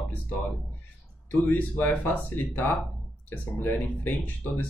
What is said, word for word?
própria história. Tudo isso vai facilitar que essa mulher enfrente todo esse